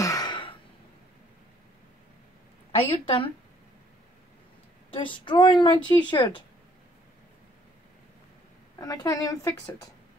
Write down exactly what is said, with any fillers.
Are you done destroying my t-shirt? And I can't even fix it.